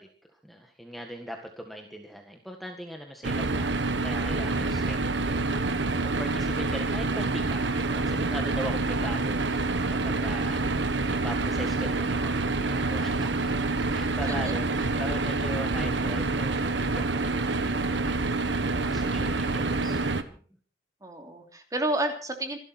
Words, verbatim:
ko na yun nga din dapat ko maintindihan na importante nga naman sa ibang tao kaya kailangan mag-participate ka rin kahit konti lang. Sigurado daw akong pekado kapagka i-baptize ka rin para ano, para medyo mindful Oo. Pero at sa tingin